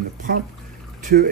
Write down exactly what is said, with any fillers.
the pump to